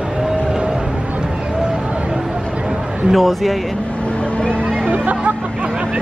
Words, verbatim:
Nauseating.